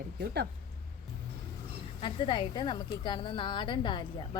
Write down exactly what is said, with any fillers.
ആയിരിക്കും കേട്ടോ. അടുത്തതായിട്ട് നമുക്ക് ഈ കാണുന്ന നാടൻ ഡാലിയ